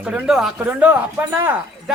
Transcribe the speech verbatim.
అక్కడుండు అక్కడుండు అప్పన్నా